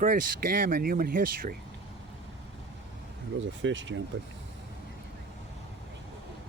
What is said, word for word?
Greatest scam in human history. There goes a fish jumping.